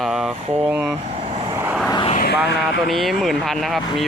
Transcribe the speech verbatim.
โครงบางนาตัวนี้หมื่นพันนะครับมี